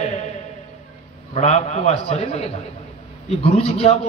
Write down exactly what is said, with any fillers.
बड़ा आपको आश्चर्य लगेगा, ये गुरु जी क्या